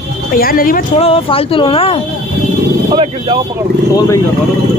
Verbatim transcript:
यार नदी में थोड़ा और फालतू लो ना। अबे गिर जाओ, पकड़ो। सोल नहीं कर रहा।